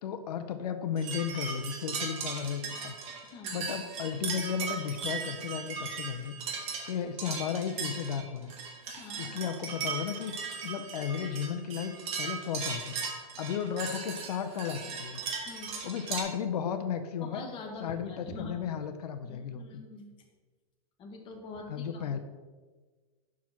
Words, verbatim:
तो अर्थ अपने आप को मेंटेन कर लेगी, टोटली पावर है उसके पास। बट अब अल्टीमेटली हम अगर डिस्ट्रॉय करते जाएंगे करते जाएंगे तो इससे हमारा ही फ्यूचर डार्क होगा। इसलिए आपको पता होगा ना कि मतलब एवरेज ह्यूमन की लाइफ पहले सौ साल थी, अभी वो ड्रॉप होकर साठ साल आती है। वो भी साठ भी बहुत मैक्सिमम है, साठ भी टच करने में हालत ख़राब हो जाएगी लोगों की। अभी तो बहुत जो पहले